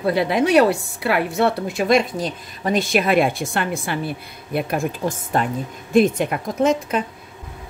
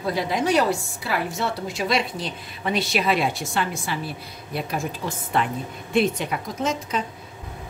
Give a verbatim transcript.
Виглядає. Ну, я ось з краю взяла, тому що верхні, вони ще гарячі, самі-самі, як кажуть, останні. Дивіться, яка котлетка.